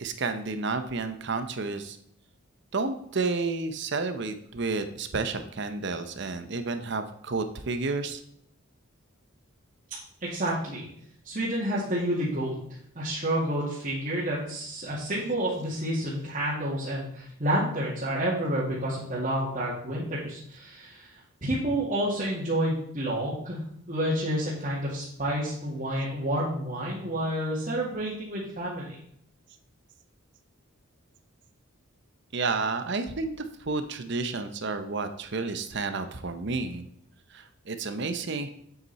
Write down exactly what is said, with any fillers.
Scandinavian countries, don't they celebrate with special candles and even have code figures? Exactly. Sweden has the Yule goat, a straw goat figure that's a symbol of the season. Candles and lanterns are everywhere because of the long, dark winters. People also enjoy glögg, which is a kind of spiced wine, warm wine, while celebrating with family. Yeah, I think the food traditions are what really stand out for me. It's amazing